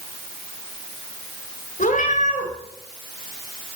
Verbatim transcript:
(no speech)